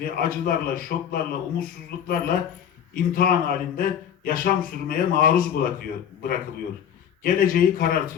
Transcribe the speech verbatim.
ve acılarla, şoklarla, umutsuzluklarla imtihan halinde yaşam sürmeye maruz bırakıyor, bırakılıyor. Geleceği karartılıyor.